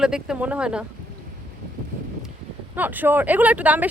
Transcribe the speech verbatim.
দেখতে মনে হয় না, নট শিওর। এগুলো একটু দাম বেশি।